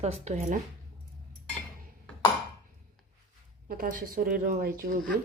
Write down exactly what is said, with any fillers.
असतो ह्याला. आता अशी सुरी रवायची उभी.